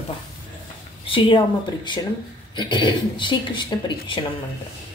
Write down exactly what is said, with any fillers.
శ్రీరామ పరీక్షణం శ్రీకృష్ణ పరీక్షణం అంటారు.